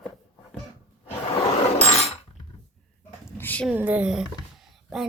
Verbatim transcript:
Şimdi ben